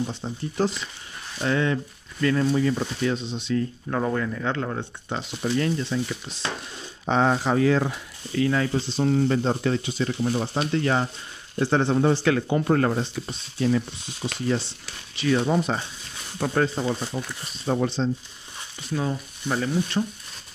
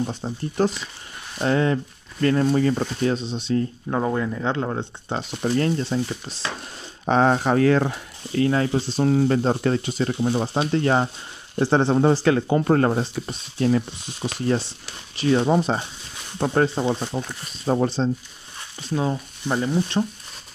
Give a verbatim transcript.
bastantitos. Eh, vienen muy bien protegidos, eso sí, no lo voy a negar, la verdad es que está súper bien. Ya saben que pues a Javier Inay pues es un vendedor que de hecho sí recomiendo bastante. Ya esta es la segunda vez que le compro y la verdad es que pues sí tiene pues sus cosillas chidas. Vamos a romper esta bolsa, como que pues esta bolsa pues no vale mucho.